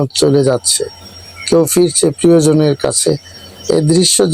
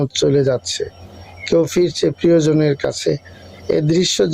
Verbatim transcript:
চলে যাচ্ছে, কেউ ফিরছে প্রিয়জনের কাছে। এই দৃশ্য